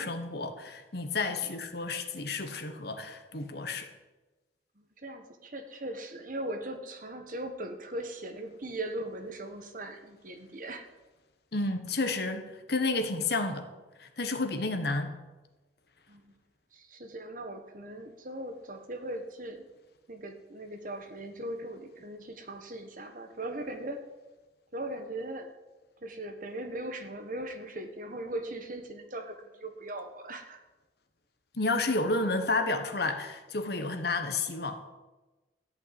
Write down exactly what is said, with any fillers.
生活，你再去说自己适不适合读博士。这样子确确实，因为我就好像只有本科写那个毕业论文的时候算一点点。嗯，确实跟那个挺像的，但是会比那个难。是这样，那我可能之后找机会去那个那个叫什么研究助理，可能去尝试一下吧。主要是感觉，主要感觉就是本人没有什么没有什么水平，然后如果去申请的教授可能又不要我。你要是有论文发表出来，就会有很大的希望。